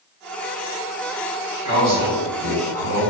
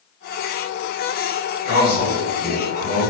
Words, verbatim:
Council will close.